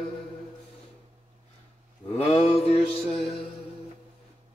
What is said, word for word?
Love yourself.